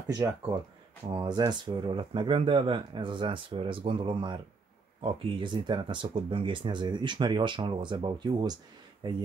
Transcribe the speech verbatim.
hátizsákkal, az Answer-ről lett megrendelve. Ez az Answer, ezt gondolom már aki így az interneten szokott böngészni, azért ismeri, hasonló az About You-hoz.